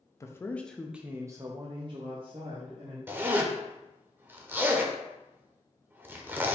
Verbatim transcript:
The first who came saw one angel outside and an